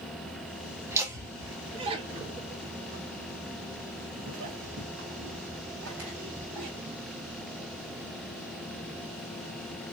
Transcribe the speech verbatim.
(no speech)